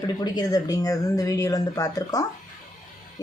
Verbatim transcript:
எப்படி பிடிக்கிறது அப்படிங்கிறது இந்த வீடியோவில் வந்து பார்த்துருக்கோம்.